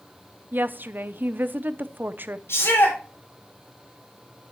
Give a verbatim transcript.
Yesterday he visited the fortress. Shit!